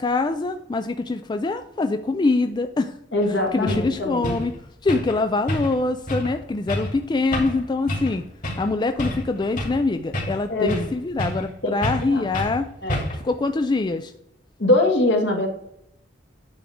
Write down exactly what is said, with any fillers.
casa, mas o que, que eu tive que fazer? Fazer comida. Exatamente. Que meus filhos comem. Tive que lavar a louça, né? Porque eles eram pequenos. Então, assim, a mulher quando fica doente, né, amiga? Ela é. tem que se virar. Agora, pra arriar... É. Ficou quantos dias? Dois dias, na verdade.